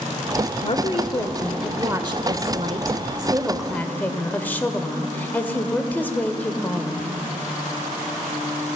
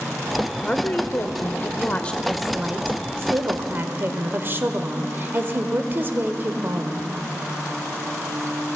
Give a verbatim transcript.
Marguerite watched the slight, sable-clad figure of Chauvelin as he worked his way through Gaul.